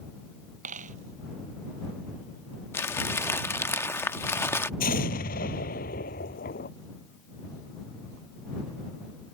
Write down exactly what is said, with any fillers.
(no speech)